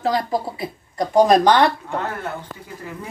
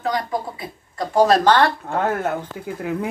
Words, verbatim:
Tome poco que, que pome más. ¡Hala! Usted qué tremendo.